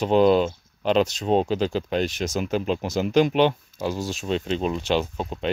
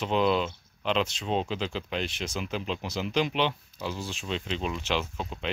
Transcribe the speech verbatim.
vă arăt și vouă cât de cât pe aici ce se întâmplă, cum se întâmplă. Ați văzut și voi frigul ce a făcut pe aici.